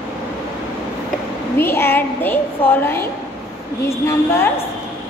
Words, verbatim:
We add the following these numbers